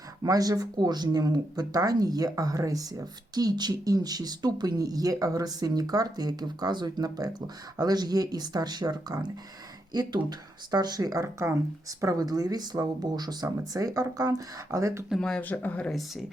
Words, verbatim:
Майже в кожному питанні є агресія. В тій чи іншій ступені є агресивні карти, які вказують на пекло. Але ж є і старші аркани. І тут старший аркан – справедливість, слава Богу, що саме цей аркан, але тут немає вже агресії.